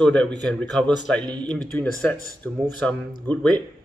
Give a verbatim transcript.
so that we can recover slightly in between the sets to move some good weight.